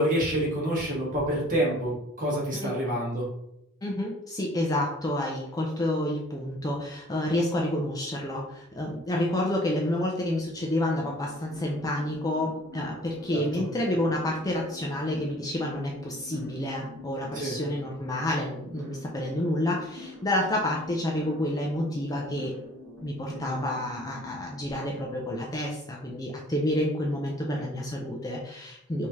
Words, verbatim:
Riesci a riconoscerlo un po' per tempo cosa ti sta Mh. arrivando. Mh-mh. Sì, esatto, hai colto il punto. Uhm, riesco a riconoscerlo. Uhm, ricordo che le prime volte che mi succedeva andavo abbastanza in panico, uhm, perché Certo. mentre avevo una parte razionale che mi diceva: "Non è possibile, ho la Sì. pressione normale, non non mi sta avvenendo nulla", dall'altra parte c'avevo quella emotiva che mi portava a a a girare proprio con la testa, quindi a temere in quel momento per la mia salute. Quindi ho